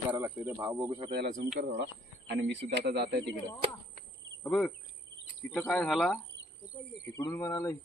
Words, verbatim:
करावं लागतं. तर भाव बघू शकता, याला झूम कर थोडा. आणि मी सुद्धा आता जात आहे तिकडं. बघ तिथं काय झाला, इकडून म्हणाला